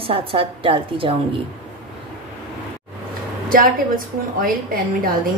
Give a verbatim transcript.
साथ साथ डालती जाऊंगी। चार टेबलस्पून ऑयल पैन में डाल देंगे।